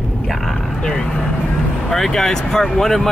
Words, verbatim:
Yeah. There you go. All right, guys, part one of my